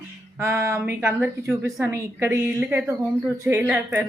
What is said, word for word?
మీకు అందరికీ చూపిస్తాను. ఇక్కడ ఈ ఇల్లుకైతే హోమ్ టూర్ చేయలేకపోయాను.